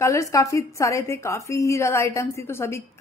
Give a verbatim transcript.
colours काफी सारे थे, काफी ही ज्यादा आइटम्स थी, तो सभी